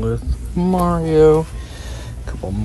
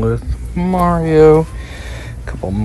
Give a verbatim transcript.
with Mario. A couple